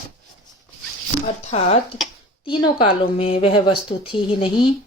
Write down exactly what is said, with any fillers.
अर्थात तीनों कालों में वह वस्तु थी ही नहीं,